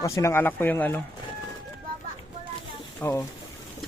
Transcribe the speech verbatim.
Kasi ng anak ko yung ano. Oo.